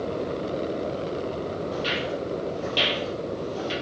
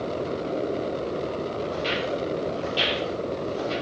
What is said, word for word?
(no speech)